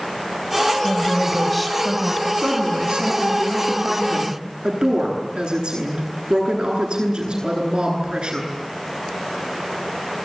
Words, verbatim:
And then they go struggle. Suddenly, something came behind him. A door, as it seemed, broken off its hinges by the mob pressure.